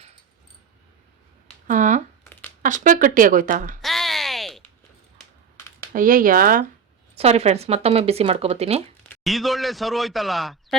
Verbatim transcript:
ಹಾಂ ಅಷ್ಟು ಬೇಗ ಗಟ್ಟಿಯಾಗೋಯ್ತಾ? ಅಯ್ಯಯ್ಯ ಸಾರಿ ಫ್ರೆಂಡ್ಸ್, ಮತ್ತೊಮ್ಮೆ ಬಿಸಿ ಮಾಡ್ಕೊಬತ್ತೀನಿ. ಇದೊಳ್ಳೆ ಸರ್ವ್ ಹೋಯ್ತಲ್ಲ.